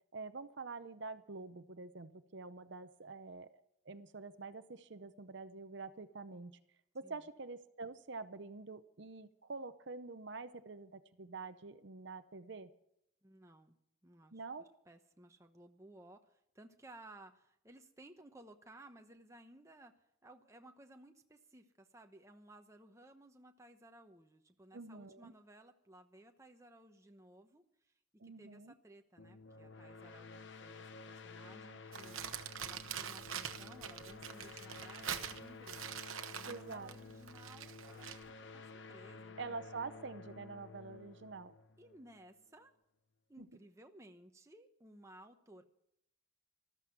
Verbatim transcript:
Eh, vamos falar ali da Globo, por exemplo, que é uma das, eh, emissoras mais assistidas no Brasil gratuitamente. Você acha Sim. que eles estão se abrindo e colocando mais representatividade na T V? Não, não acho, acho Não? péssimo, acho a Globo "ó", tanto que a eles tentam colocar, mas eles ainda é algo é uma coisa muito específica, sabe, é um Lázaro Ramos, uma Thaís Araújo, tipo, nessa última Uhum. novela, lá veio a Thaís Araújo de novo, e que teve essa Uhum. treta, né, porque a Thaís Araújo fez essa personagem que ela fez uma canção, ela dança muito na praia, ela fez uma entrevista. Na novela Exato. original, ela fica mais presa, Ela só então acende, né, na novela original. E nessa, incrivelmente, uma autora